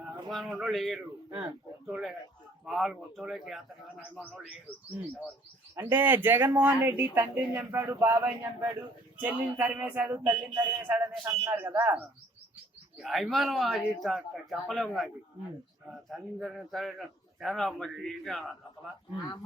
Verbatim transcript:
అభిమానులు లేరు, వాళ్ళు కొత్తోళ్ళకి అభిమానులు లేరు. అంటే జగన్మోహన్ రెడ్డి తండ్రిని చంపాడు, బాబాయిని చంపాడు, చెల్లిని తరిమేశాడు, తల్లిని తరిమేశాడు అనేసి అంటున్నారు కదా. అభిమానం అది చెప్పలేము కాదు. తల్లిని తరిమేశాడు చాలా మరి